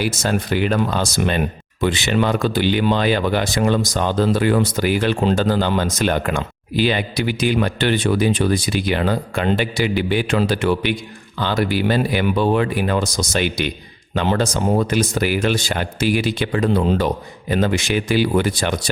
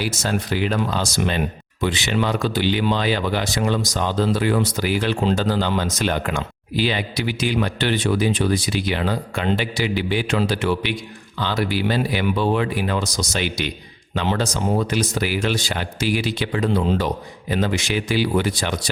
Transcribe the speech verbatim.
Rights and freedom as men. പുരുഷന്മാർക്ക് തുല്യമായ അവകാശങ്ങളും സ്വാതന്ത്ര്യവും സ്ത്രീകൾക്കുണ്ടെന്ന് നാം മനസ്സിലാക്കണം. ഈ ആക്ടിവിറ്റിയിൽ മറ്റൊരു ചോദ്യം ചോദിച്ചിരിക്കുകയാണ്. Conduct A debate on the topic R women empowered in our society. നമ്മുടെ സമൂഹത്തിൽ സ്ത്രീകൾ ശാക്തീകരിക്കപ്പെടുന്നുണ്ടോ എന്ന വിഷയത്തിൽ ഒരു ചർച്ച